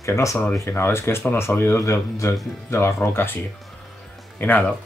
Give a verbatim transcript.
que no son originales, que esto no salió de, de, de la roca así. Y nada,